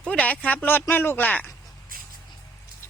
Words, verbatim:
ผู้ใดขับรถมาลูกล่ะ